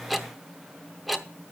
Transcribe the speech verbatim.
(no speech)